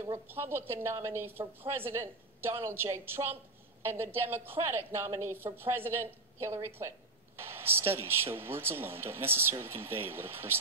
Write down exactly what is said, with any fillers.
the Republican nominee for President Donald J. Trump and the Democratic nominee for President Hillary Clinton. Studies show words alone don't necessarily convey what a person